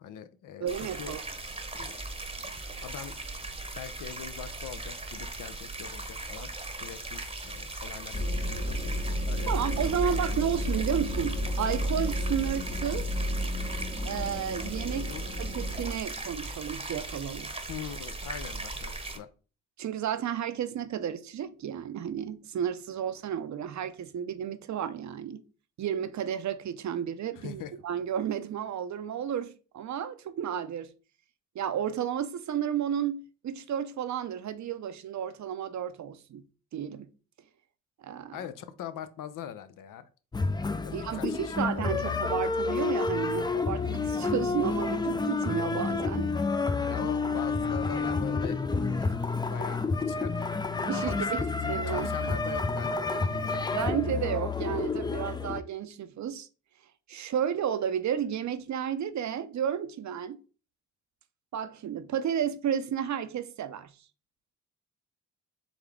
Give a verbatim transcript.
Hani e, Öyle mi yapalım? adam belki evde uzakta olacak, gidip gelecek, gelecek falan. Sürekli e, olaylar yaşayacak. Tamam, o zaman bak ne olsun biliyor musun? Alkol sınırsız e, yemek paketini konuşalım, şey yapalım. Hmm, aynen bak. Çünkü zaten herkes ne kadar içecek ki yani hani sınırsız olsa ne olur ya, herkesin bir limiti var yani. yirmi kadeh rakı içen biri ben görmedim ama olur mu olur ama çok nadir. Ya ortalaması sanırım onun üç dört falandır. Hadi yılbaşında ortalama dört olsun diyelim. Ee, Aynen çok da abartmazlar herhalde ya. Ya vücut zaten çok abartılıyor ya hani abartmak istiyorsun ama çok gitmiyor bazen. Ya o bazıları hala böyle bayağı içiyor. Çok şartlarda yok bence. Bence de yok yani de biraz daha genç nüfus. Şöyle olabilir yemeklerde de diyorum ki ben bak şimdi patates püresini herkes sever.